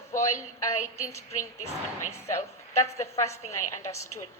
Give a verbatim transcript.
Well, I didn't bring this on myself. That's the first thing I understood.